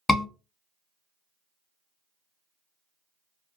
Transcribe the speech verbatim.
(no speech)